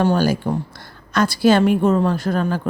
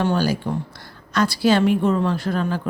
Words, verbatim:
আসসালামু আলাইকুম। আজকে আমি গরু মাংস রান্না